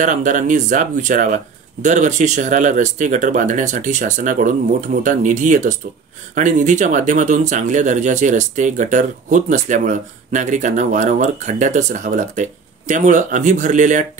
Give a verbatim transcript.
आमदारांनी जाब विचारावा। दरवर्षी शहराला रस्ते गटर बांधण्यासाठी शासनाकडून मोठमोठा निधी येत असतो आणि निधीच्या माध्यमातून चांगल्या दर्जाचे रस्ते गटर होत नसल्यामुळे नागरिकांना वारंवार खड्ड्यातच राहावं लागतंय। त्यामुळे आम्ही भरलेल्या